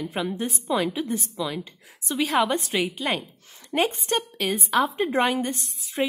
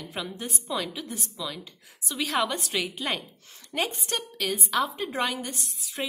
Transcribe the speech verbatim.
from this point to this point. So we have a straight line. Next step is, after drawing this straight